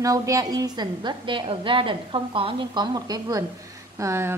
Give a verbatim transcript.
No there isn't but there a garden. Không có nhưng có một cái vườn. Uh,